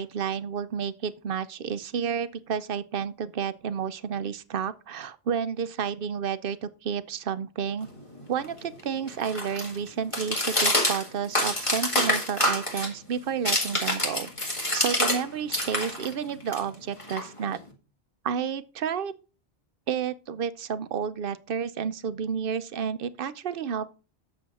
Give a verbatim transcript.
line would make it much easier because I tend to get emotionally stuck when deciding whether to keep something. One of the things I learned recently is to take photos of sentimental items before letting them go. So the memory stays even if the object does not. I tried it with some old letters and souvenirs, and it actually helped